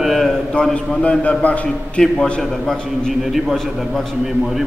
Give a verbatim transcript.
دانشمندان در بخش تیپ باشه، در بخش انجینری باشه، در بخش معماری